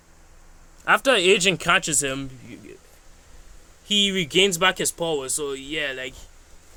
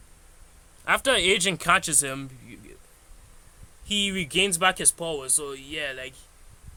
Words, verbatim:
After an agent catches him, he regains back his powers. So yeah, like